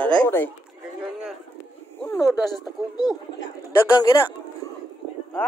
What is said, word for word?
Kubo day. Uno da sa kubo. Dagang kina.